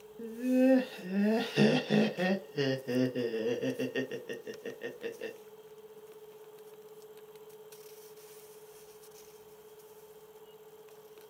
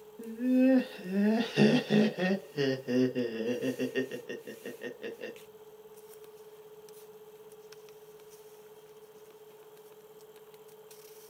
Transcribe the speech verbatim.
(no speech)